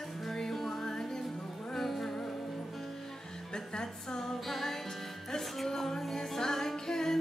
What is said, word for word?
everyone in the world, but that's alright as long as I can.